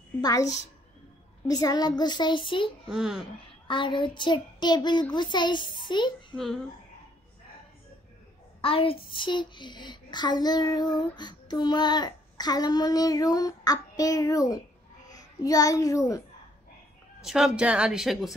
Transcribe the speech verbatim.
বালিশ বিছানা গুছাইছি আর হচ্ছে টেবিল গুছাইছি আর হচ্ছে খালুর রুম তোমার খালামনির রুম আপের রুম জয়ের রুম সব যা আরিশা